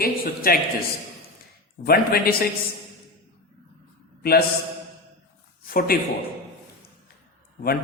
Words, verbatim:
Okay, so check this. one twenty-six plus forty-four. one